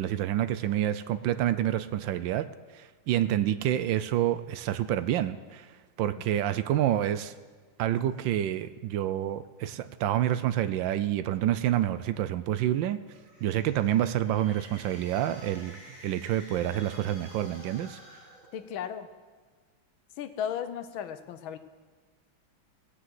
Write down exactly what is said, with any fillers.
La situación en la que estoy metida es completamente mi responsabilidad y entendí que eso está súper bien, porque así como es algo que yo está bajo mi responsabilidad y de pronto no estoy en la mejor situación posible, yo sé que también va a estar bajo mi responsabilidad el, el hecho de poder hacer las cosas mejor, ¿me entiendes? Sí, claro. Sí, todo es nuestra responsabilidad.